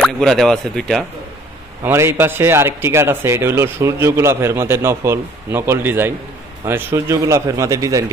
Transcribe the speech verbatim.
এখানে গুড়া দেওয়া আছে দুইটা। আমার এই পাশে আরেকটি কাঠ আছে, এটা হলো সূর্য গোলাপের মধ্যে নফল নকল ডিজাইন, মানে সূর্য গোলাপের মধ্যে ডিজাইন